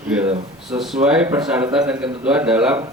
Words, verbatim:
gitu, sesuai persyaratan dan ketentuan dalam